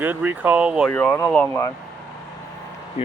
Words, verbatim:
Good recall while you're on a long line.